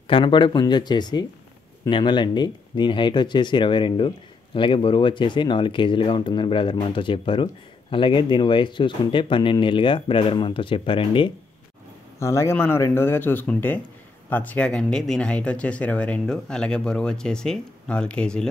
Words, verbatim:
కనపడే పుంజ వచ్చేసి నెమలండి. దీని హైట్ వచ్చేసి ఇరవై రెండు, అలాగే బరువు వచ్చేసి నాలుగు కేజీలుగా ఉంటుందని బ్రదర్ మనతో చెప్పారు. అలాగే దీని వయసు చూసుకుంటే పన్నెండు నెలలుగా బ్రదర్ మనతో చెప్పారండి. అలాగే మనం రెండోదిగా చూసుకుంటే పచ్చకాకండి. దీని హైట్ వచ్చేసి ఇరవై రెండు, అలాగే బరువు వచ్చేసి నాలుగు కేజీలు.